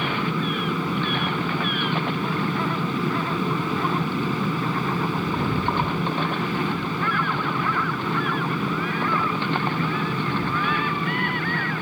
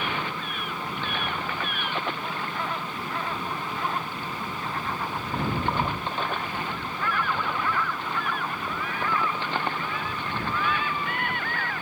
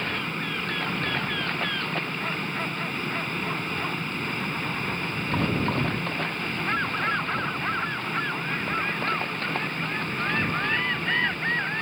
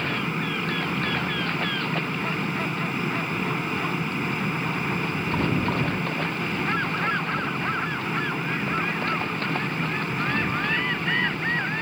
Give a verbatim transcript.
(no speech)